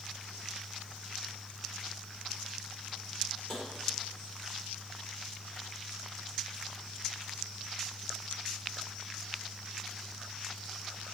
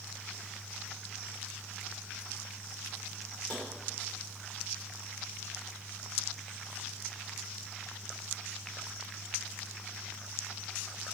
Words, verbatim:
(no speech)